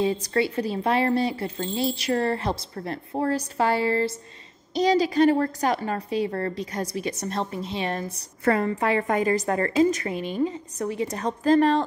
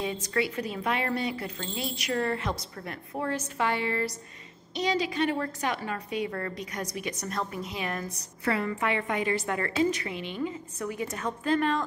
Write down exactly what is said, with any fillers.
It's great for the environment, good for nature, helps prevent forest fires, and it kind of works out in our favor because we get some helping hands from firefighters that are in training, so we get to help them out.